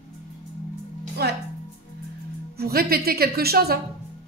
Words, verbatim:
Ouais. Vous répétez quelque chose, hein.